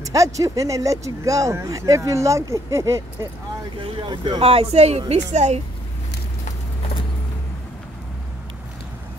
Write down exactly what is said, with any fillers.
touch you and they let you go yeah, if you're lucky. All right, okay, we gotta go. All right, say you be safe.